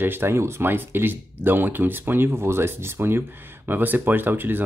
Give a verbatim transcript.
já está em uso, mas eles dão aqui um disponível, vou usar esse disponível, mas você pode estar utilizando